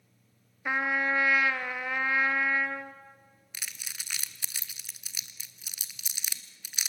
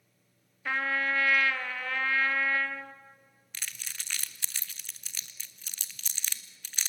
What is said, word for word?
(no speech)